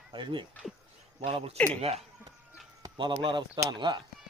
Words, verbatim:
Akhirnya malah bercinta nggak, malah belara besar nggak.